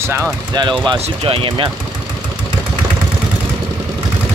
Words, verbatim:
Sáng rồi, ra đầu vào ship cho anh em nhé.